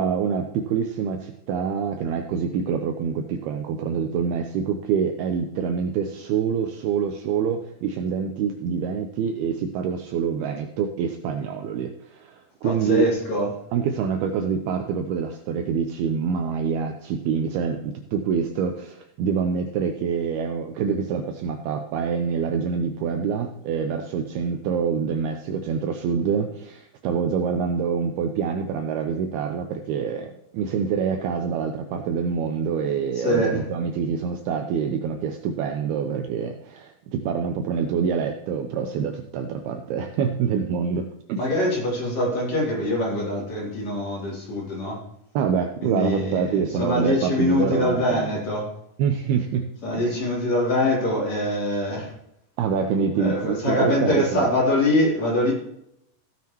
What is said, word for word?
una piccolissima città che non è così piccola, però comunque piccola in confronto a tutto il Messico, che è letteralmente solo, solo, solo discendenti di Veneti e si parla solo veneto e spagnolo lì. Quindi, Pazzesco. anche se non è qualcosa di parte proprio della storia che dici Maya, Ciping, cioè tutto questo, devo ammettere che è- credo che sia la prossima tappa, è nella regione di Puebla, eh, verso il centro del Messico, centro-sud. Stavo già guardando un po' i piani per andare a visitarla perché mi sentirei a casa dall'altra parte del mondo e Sì. ho sentito amici che ci sono stati e dicono che è stupendo perché ti parlano proprio nel tuo dialetto, però sei da tutt'altra parte del mondo. Magari ci faccio un salto anch'io, anche perché io vengo dal Trentino del Sud, no? Ah beh, guarda, perfetto, io Quindi sono sono a dalle dieci parti di minuti dal Verona. Veneto. Sono a dieci minuti dal Veneto e Ah beh, quindi ti, eh, ti sarebbe interessante. interessante, vado lì, vado lì